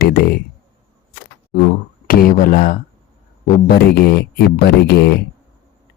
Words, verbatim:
ಇಟ್ಟಿದೆ. ಇದು ಕೇವಲ ಒಬ್ಬರಿಗೆ ಇಬ್ಬರಿಗೆ